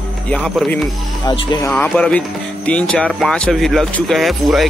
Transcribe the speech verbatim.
यहाँ पर भी आ चुके हैं। यहाँ पर अभी तीन चार पाँच अभी लग चुका है पूरा